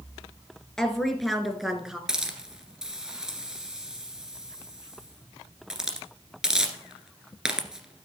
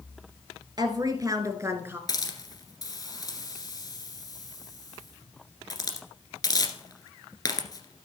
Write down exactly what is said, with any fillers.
Every pound of gun cotton.